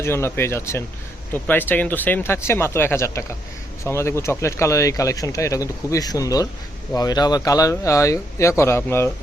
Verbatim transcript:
জন্য পেয়ে যাচ্ছেন। তো প্রাইসটা কিন্তু সেম থাকছে, মাত্র এক হাজার টাকা। সো আমরা দেখবো চকলেট কালারের এই কালেকশনটা, এটা কিন্তু খুবই সুন্দর। এটা আবার কালার ইয়ে করা, আপনার